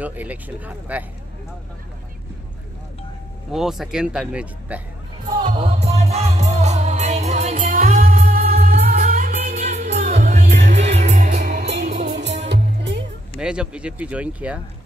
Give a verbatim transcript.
जो इलेक्शन हारता है वो सेकेंड टर्म में जीतता है। मैं जब बीजेपी ज्वाइन किया